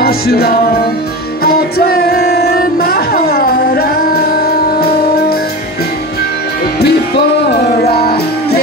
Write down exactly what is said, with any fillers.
I'll turn my heart out before I